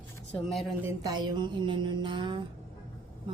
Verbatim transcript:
So, meron din tayong inano na